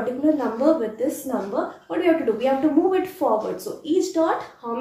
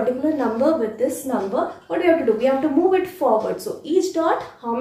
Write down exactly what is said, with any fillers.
particular number with this number, what do you have to do? We have to move it forward. So each dot, how